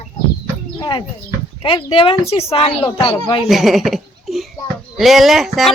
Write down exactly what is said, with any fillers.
કઈ દેવાંશી સાન લો તારો ભાઈ લે લે